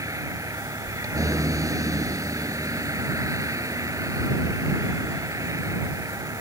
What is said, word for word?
(no speech)